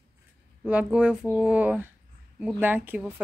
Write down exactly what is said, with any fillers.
Logo eu vou mudar aqui, vou fazer